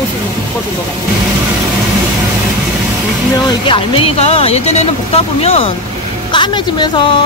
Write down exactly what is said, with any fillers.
오십 퍼센트 것 같아요. 보시면 이게 알맹이가 예전에는 볶다 보면 까매지면서